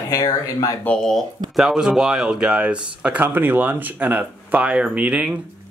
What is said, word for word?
hair in my bowl. That was wild, guys. A company lunch and a fire meeting.